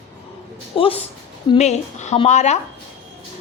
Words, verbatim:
उसमें हमारा